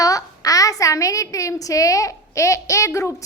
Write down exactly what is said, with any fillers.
આ સામેની ટીમ છે એ એ ગ્રુપ